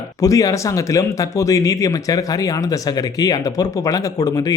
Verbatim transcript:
புதிய அரசாங்கத்திலும் தற்போதைய நீதியமைச்சர் ஹரி ஆனந்த சங்கரிக்கு அந்த பொறுப்பு வழங்கக்கூடும் என்று